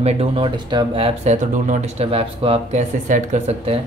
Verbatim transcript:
में do not disturb apps है, तो डू नॉट डिस्टर्ब ऐप्स को आप कैसे सेट कर सकते हैं।